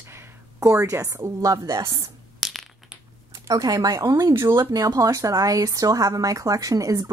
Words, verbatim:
Gorgeous. Love this. Okay, my only julep nail polish that I still have in my collection is